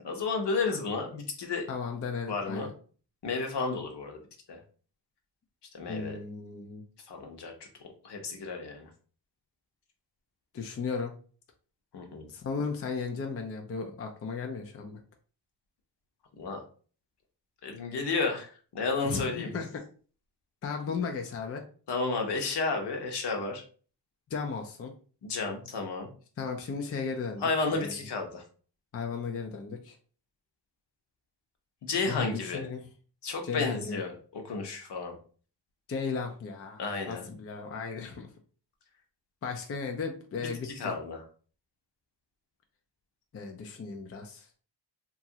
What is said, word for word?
O zaman döneriz buna. Bitkide Tamam denelim. var Aynen. mı? Meyve falan da olur bu arada bitkide. İşte meyve Hmm, falan, carçut, hepsi girer yani. düşünüyorum. Hı hı. Sanırım sen yeneceksin beni ya. Bu aklıma gelmiyor şu an bak. Allah. Elim geliyor. Ne yalan söyleyeyim. Tamam bunu da geç abi. Tamam abi, eşya abi. Eşya var. Cam olsun. Cam, tamam. Tamam şimdi şeye geri döndük. Hayvanla Ee, bitki kaldı. hayvanla geri döndük. Ceyhan Hmm, gibi. düşünün. Çok Ceyhan gibi. benziyor okunuş falan. Ceylan ya. Aynen. Nasıl biliyorum? Aynen. Başka neydi? Ee, Bitki bitki. kaldı. Ee, düşüneyim biraz.